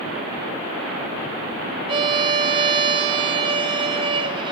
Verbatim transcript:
(no speech)